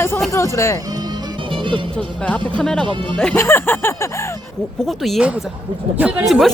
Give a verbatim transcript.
손 들어주래. 어, 이거 붙여줄까요? 앞에 카메라가 없는데. 보, 보고 또 이해해보자. 지금 몇